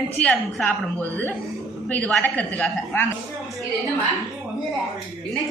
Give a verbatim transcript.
அது சாப்பிடும்போது இப்போ இது வதக்கிறதுக்காக வாங்க. இது என்னம்மா? என்ன